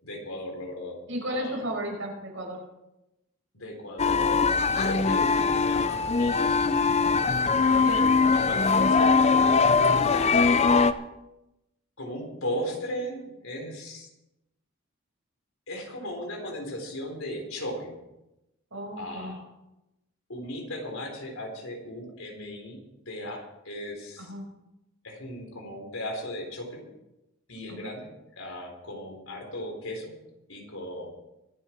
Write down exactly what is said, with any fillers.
De Ecuador, la verdad. ¿Y cuál es tu favorita de Ecuador? De Ecuador. Como un postre, es, es como una condensación de choy. Oh, Ah, humita con H, H U M I T A, es, ajá, es un, como un pedazo de chocolate bien ajá. grande, ah, con harto queso y con